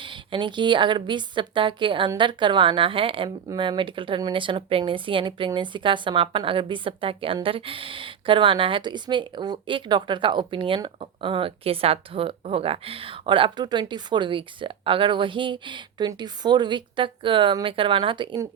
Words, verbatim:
यानी कि अगर बीस सप्ताह के अंदर करवाना है मेडिकल टर्मिनेशन ऑफ प्रेगनेंसी, यानी प्रेगनेंसी का समापन अगर बीस सप्ताह के अंदर करवाना है तो इसमें एक डॉक्टर का ओपिनियन के साथ हो, होगा। और up to twenty four weeks, अगर वही ट्वेंटी फोर वीक तक में करवाना है तो इन